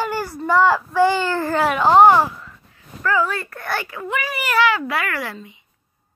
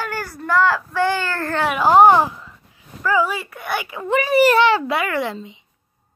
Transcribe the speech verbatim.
That is not fair at all. Bro, like, like, what does he have better than me?